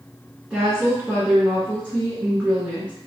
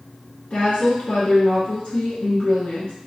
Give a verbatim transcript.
dazzled by their novelty and brilliance.